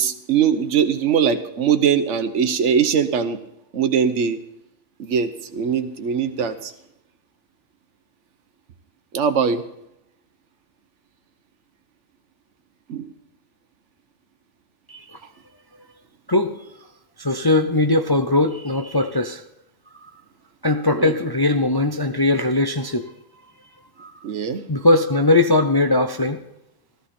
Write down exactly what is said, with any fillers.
you know, it's more like modern and ancient and modern day. Get we need we need that. How about you? True. Social media for growth, not for stress, and protect real moments and real relationship Yeah. because memories are made offline.